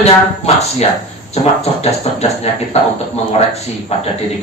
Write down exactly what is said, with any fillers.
maksiat. Cuma cerdas-cerdasnya kita untuk mengoreksi pada diri